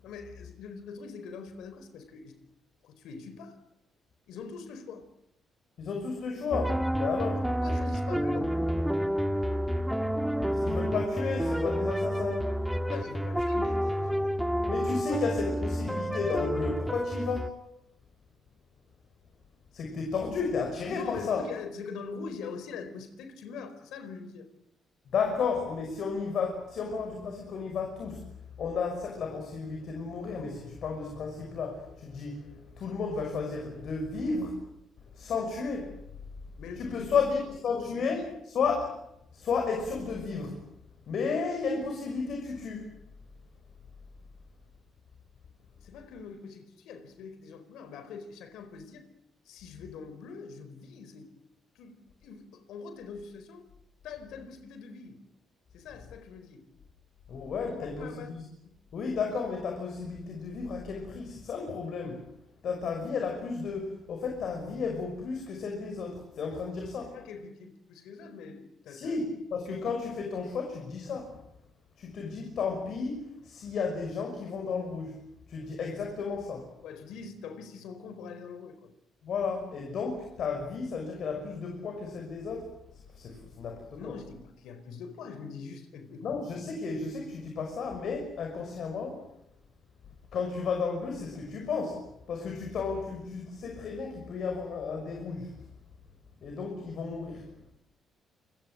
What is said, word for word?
Non, mais le, le truc, c'est que là où je suis pas d'accord, c'est parce que pourquoi tu les tues pas? Ils ont tous le choix. Ils ont tous le choix. Mais alors, pourquoi ils choisissent pas eux? Ils veulent pas tuer, c'est pas des assassins. Mais tu sais qu'il y a cette possibilité dans le bleu. Pourquoi tu y vas? C'est que t'es tordu, t'es attiré par ça. C'est que dans le rouge, il y a aussi la possibilité que tu meurs. C'est ça que je veux dire. D'accord, mais si on y va, si on parle du principe qu'on y va tous, on a certes la possibilité de mourir, mais si tu parles de ce principe-là, tu te dis, tout le monde va choisir de vivre sans tuer. Mais tu peux soit vivre sans tuer, soit, soit être sûr de vivre. Mais il y a une possibilité que tu tues. C'est pas que le possibilité que tu tues, il y a la possibilité que des gens meurent. Mais après, chacun peut se dire, si je vais dans le bleu, je vis. Tout... En gros, tu es dans une situation, tu as la possibilité de vivre. C'est ça, c'est ça que je me dis. Ouais, t'as une possibilité. Oui, d'accord, mais ta possibilité de vivre à quel prix? C'est ça le problème. Ta, ta vie, elle a plus de. En fait, ta vie, elle vaut plus que celle des autres. T'es en train de dire ça? C'est pas qu'elle vaut plus que les autres, mais. Si, parce que quand tu fais ton choix, tu te dis ça. Tu te dis, tant pis s'il y a des gens qui vont dans le rouge. Tu te dis exactement ça. Ouais, tu dis, tant pis s'ils sont cons pour aller dans le rouge, quoi. Voilà, et donc ta vie, ça veut dire qu'elle a plus de poids que celle des autres? C'est n'importe quoi. Non, je dis pas qu'il y a plus de poids, je me dis juste. Non, je sais que, je sais que tu dis pas ça, mais inconsciemment, quand tu vas dans le bleu, c'est ce que tu penses. Parce que tu, tu, tu sais très bien qu'il peut y avoir un, un des rouges. Et donc, ils vont mourir.